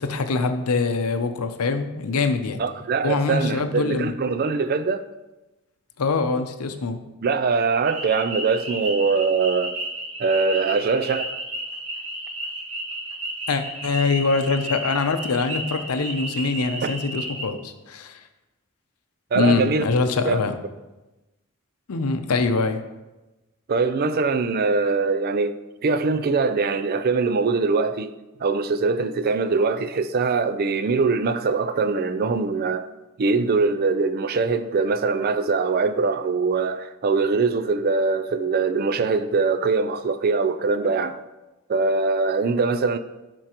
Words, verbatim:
تضحك لحد بكره، فاهم؟ جامد يعني. اه هو لا عموما استنى، الشباب ده دول اللي كان في لما. رمضان اللي فات ده. اه اه نسيت اسمه. لا آه، عارفه يا عم، ده اسمه آه، آه، اشغال شقه. آه، ايوه اشغال شقه. انا عرفت كده، انا اتفرجت عليه الموسمين يعني، بس أنا نسيت اسمه خالص. لا لا امم جميل اشغال المسلسل شقه ده على فعلا. فكره. امم ايوه ايوه. طيب مثلا آه، يعني في افلام كده، يعني الافلام اللي موجوده دلوقتي او المسلسلات اللي بتتعمل دلوقتي تحسها بيميلوا للمكسب اكتر من انهم آه، يدوا لل- للمشاهد مثلا مغزى او عبره، او آه، او يغرزوا في ال- في ال- المشاهد قيم اخلاقيه او الكلام ده يعني. فانت مثلا